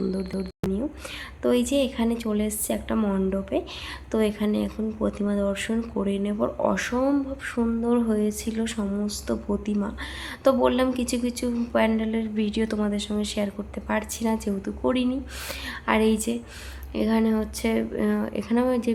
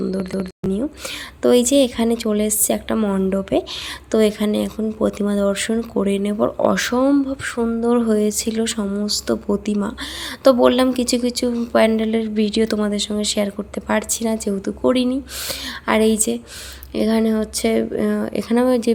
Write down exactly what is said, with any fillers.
দর্শনীয়। তো এই যে এখানে চলে এসছে একটা মণ্ডপে, তো এখানে এখন প্রতিমা দর্শন করে নেবার অসম্ভব সুন্দর হয়েছিল সমস্ত প্রতিমা। তো বললাম কিছু কিছু প্যান্ডেলের ভিডিও তোমাদের সঙ্গে শেয়ার করতে পারছি না যেহেতু করিনি। আর এই যে এখানে হচ্ছে এখানেও যে